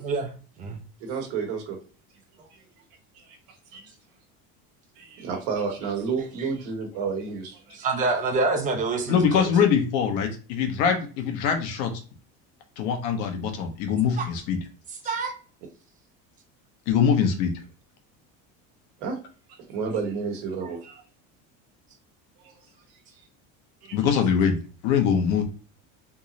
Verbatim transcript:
Ja. Ganske, ganske. Now, now, low, low power in use. And the, and the eyes, man, they always. No, because really fall, right? If you drag, if you drag the shot to one angle at the bottom, it will move in speed. It will move in speed. Huh? Because of the rain, rain will move